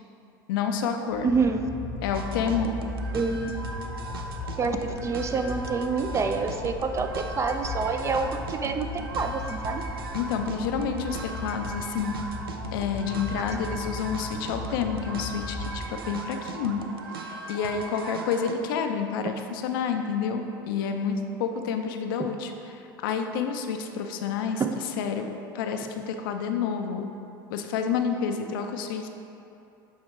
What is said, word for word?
Não só a cor. Uhum. É o tema? Uhum. Pior que disso eu não tenho ideia. Eu sei qual que é o teclado só e é o que vem no teclado, assim, sabe? Então, porque geralmente os teclados, assim, é, de entrada, eles usam o switch Altemo, que é um switch que, tipo, é bem fraquinho. E aí qualquer coisa ele quebra e para de funcionar, entendeu? E é muito pouco tempo de vida útil. Aí tem os switches profissionais que, sério, parece que o teclado é novo. Você faz uma limpeza e troca o switch,